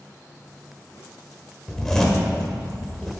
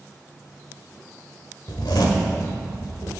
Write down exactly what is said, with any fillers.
(no speech)